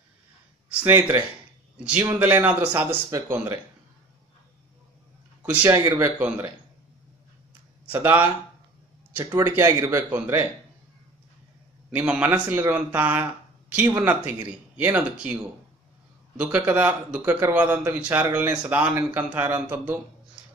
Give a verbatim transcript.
ಸ್ನೇಹಿತರೆ, ಜೀವನದಲ್ಲಿ ಏನಾದರೂ ಸಾಧಿಸಬೇಕು ಅಂದರೆ, ಖುಷಿಯಾಗಿರಬೇಕು ಅಂದರೆ, ಸದಾ ಚಟುವಟಿಕೆಯಾಗಿರಬೇಕು ಅಂದರೆ ನಿಮ್ಮ ಮನಸ್ಸಲ್ಲಿರುವಂತಹ ಕೀವನ್ನು ತೆಗಿರಿ. ಏನದು ಕೀವು? ದುಃಖಕದ ದುಃಖಕರವಾದಂಥ ವಿಚಾರಗಳನ್ನೇ ಸದಾ ನೆನ್ಕೊಂತ ಇರೋವಂಥದ್ದು,